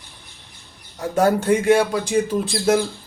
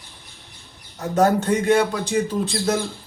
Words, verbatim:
આ દાન થઈ ગયા પછી તુલસી દલ